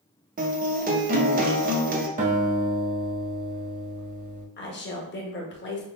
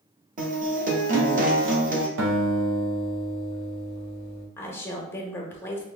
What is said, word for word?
I shall then replace